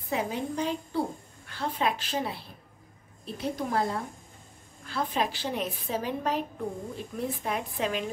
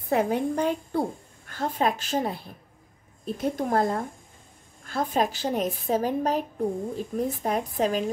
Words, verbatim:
Seven by two हा fraction आहे. इथे तुम्हाला हा फ्रॅक्शन आहे seven by two. It means that seven